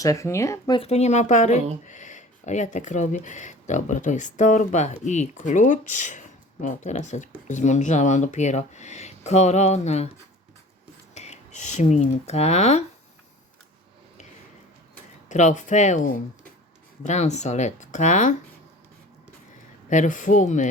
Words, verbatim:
trzech, nie? Bo jak tu nie ma pary. No. A ja tak robię. Dobra, to jest torba i klucz. O, teraz zmądrzałam dopiero. Korona. Szminka. Trofeum. Bransoletka. Perfumy.